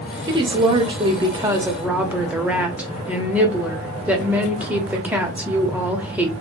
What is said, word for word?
It is largely because of Robber the Rat and Nibbler that men keep the cats you all hate.